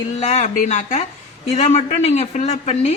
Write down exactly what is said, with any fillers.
இல்ல அப்படினாக்க இத மட்டும் நீங்க fill up பண்ணி